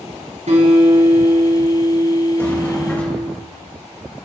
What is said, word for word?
(no speech)